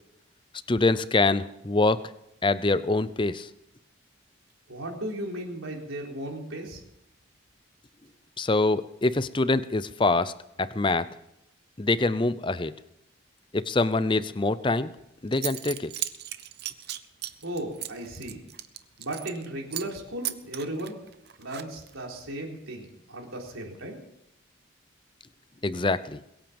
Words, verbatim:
Students can work at their own pace. What do you mean by their own pace? So, if a student is fast at math, they can move ahead. If someone needs more time, they can take it. Oh, I see. But in regular school, everyone learns the same thing at the same time. Exactly.